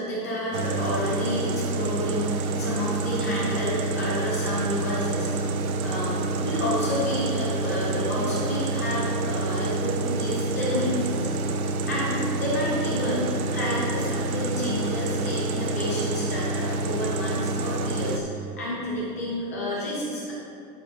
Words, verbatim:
Aditya has already explored some of the handheld ultrasound devices. Um, will also be uh, will also be have uh, these things, and they might even track subtle changes in the patient's data over months or years and predicting uh, risks